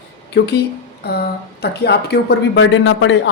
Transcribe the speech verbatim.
क्योंकि ताकि आपके ऊपर भी बर्डन ना पड़े,